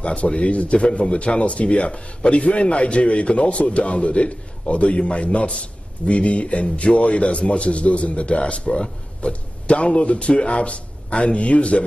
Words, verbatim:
That's what it is. It's different from the Channels T V app. But if you're in Nigeria, you can also download it, although you might not really enjoy it as much as those in the diaspora. But download the two apps and use them.